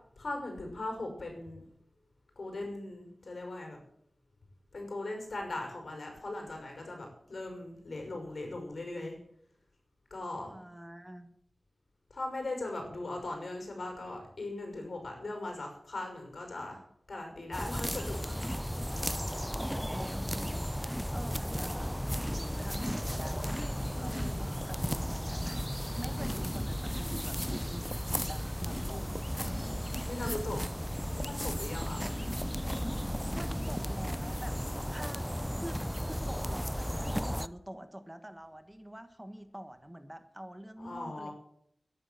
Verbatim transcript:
ภาคหนึ่งถึงภาคหกเป็นโกลเด้นจะเรียกว่าไงแบบเป็นโกลเด้นสแตนดาร์ดของมันแล้วเพราะหลังจากนั้นก็จะแบบเริ่มเละลงเละลงเรื่อยๆก็ถ้าไม่ได้จะแบบดูเอาต่อเนื่องใช่ป่ะก็อีหนึ่งถึงหกอ่ะเลือกมาจากภาคหนึ่งก็จะการันตีได้ว่าสนุกไม่น่ารู้จบมันจบหรือยังอ่ะนารูโตะจบแล้วแต่เราอะได้ยินว่าเขามีต่อนะเหมือนแบบเอาเรื่องโลกอะไร